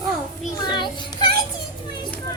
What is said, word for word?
Oh, free.